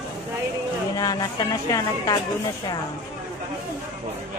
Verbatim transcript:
Hindi na, nasa na siya, nagtago na siya.